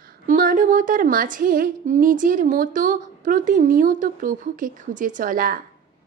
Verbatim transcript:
মানবতার মাঝে নিজের মতো প্রতিনিয়ত প্রভুকে খুঁজে চলা।